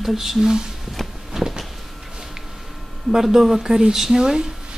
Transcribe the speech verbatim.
Толщина. Бордово-коричневый.